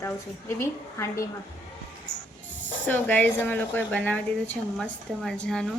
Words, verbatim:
આવશે એ બી હાંડીમાં. So guys અમે લોકોએ બનાવી દીધું છે મસ્ત મજાનું